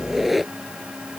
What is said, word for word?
(no speech)